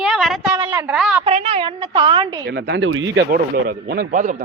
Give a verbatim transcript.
ஏன் வர தேவையில்லன்றா அப்புறம் என்ன என்ன தாண்டி என்ன தாண்டி ஒரு ஈகா கூட உள்ள வராது உனக்கு பாதுகாப்பு